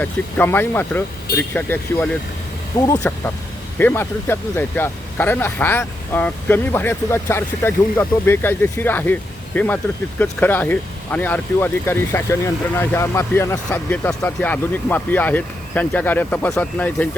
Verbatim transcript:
त्याची कमाई मात्र रिक्षा टॅक्सीवाले तोडू शकतात, हे मात्र त्यातूनच आहे. त्या कारण हा कमी भाड्यातसुद्धा चार सीटा घेऊन जातो, बेकायदेशीर आहे, हे मात्र तितकंच खरं आहे. आणि आर टी ओ अधिकारी, शासन यंत्रणा ह्या माफियांना साथ देत असतात. हे आधुनिक माफिया आहेत, त्यांच्या गाड्या तपासत नाही, त्यांच्या